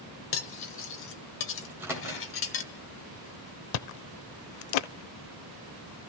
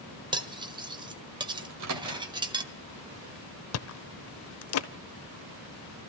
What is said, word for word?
(no speech)